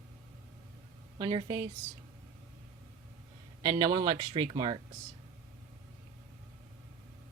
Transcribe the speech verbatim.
on your face. And no one likes streak marks.